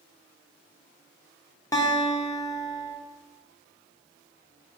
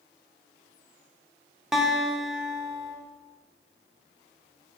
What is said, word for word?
(no speech)